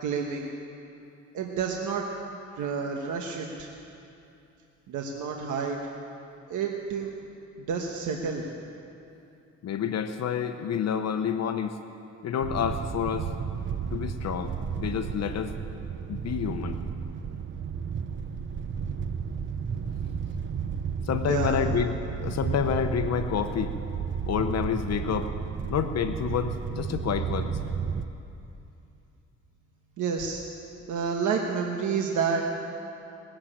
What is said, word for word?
claiming it does not uh, rush it, does not hide, it does settle. Maybe that's why we love early mornings. They don't ask for us to be strong, they just let us be human. Sometimes when I Yeah, drink, sometimes when I drink my coffee, old memories wake up. Not painful ones, just a quiet ones. yes, uh, like memories that